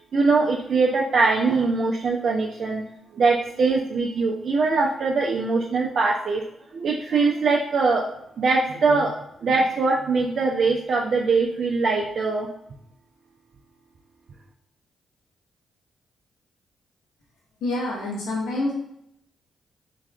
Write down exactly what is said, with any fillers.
You know, it creates a tiny emotional connection that stays with you even after the emotional passes. It feels like uh, that's the that's what makes the rest of the day feel lighter. Yeah, and sometimes